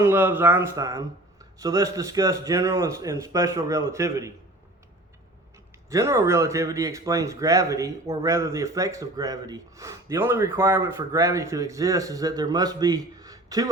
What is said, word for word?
loves Einstein, so let's discuss general and special relativity. General relativity explains gravity, or rather the effects of gravity. The only requirement for gravity to exist is that there must be two